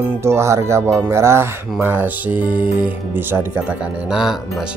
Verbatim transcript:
Untuk harga bawang merah masih bisa dikatakan enak, masih